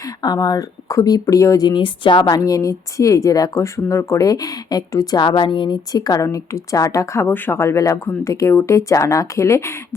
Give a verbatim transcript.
আমার খুবই প্রিয় জিনিস চা বানিয়ে নিচ্ছি। এই যে দেখো সুন্দর করে একটু চা বানিয়ে নিচ্ছি, কারণ একটু চাটা খাবো। সকালবেলা ঘুম থেকে উঠে চা না খেলে